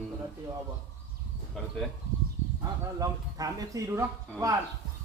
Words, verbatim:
การันตีเอาบ่การันตีอ่ะลองถามเอฟซีดูเนาะว่า